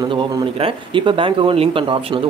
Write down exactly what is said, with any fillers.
வந்து ஓப்பன் பண்ணிக்கிறேன். இப்போ பேங்க் அக்கௌண்ட் லிங்க் பண்ணுற ஆப்ஷன் வந்து